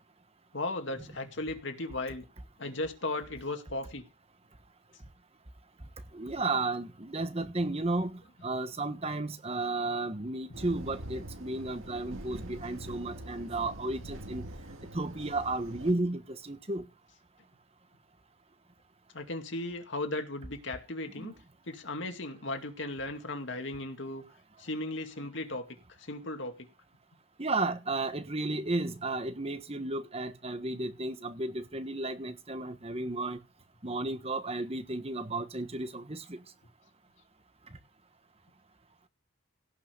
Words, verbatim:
Wow, that's actually pretty wild. I just thought it was coffee. Yeah, that's the thing, you know. Uh, sometimes uh, me too, but it's been a driving force behind so much, and the origins in Ethiopia are really interesting too. I can see how that would be captivating. It's amazing what you can learn from diving into seemingly simply topic, simple topic. Yeah, uh, it really is. Uh, it makes you look at everyday things a bit differently. Like next time I'm having my morning cup, I'll be thinking about centuries of histories.